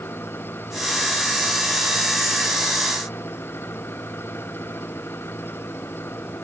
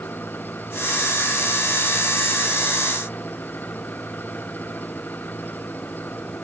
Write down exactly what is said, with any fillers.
(no speech)